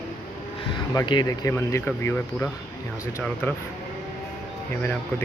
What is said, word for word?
बाकी ये देखिए मंदिर का व्यू है पूरा यहाँ से चारों तरफ, ये मैंने आपको